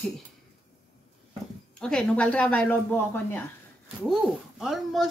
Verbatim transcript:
Ok, nou pral travay l'autre bon kon ya. Ouh, almost